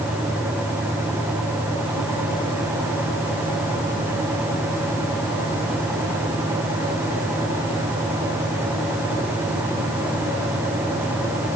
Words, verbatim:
(no speech)